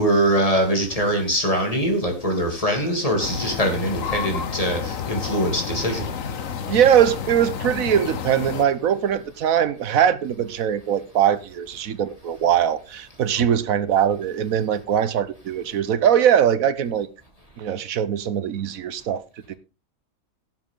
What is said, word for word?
Were uh, vegetarians surrounding you? Like, were there friends, or is it just kind of an independent, uh, influenced decision? Yeah, it was, it was pretty independent. My girlfriend at the time had been a vegetarian for like five years. So she'd done it for a while, but she was kind of out of it. And then, like, when I started to do it, she was like, "Oh yeah, like I can, like, you know." She showed me some of the easier stuff to do.